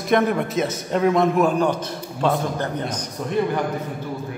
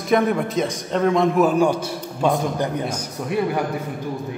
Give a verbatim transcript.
Christianity, but yes, everyone who are not part Muslim, of them, yes. Yeah. So here we have different tools.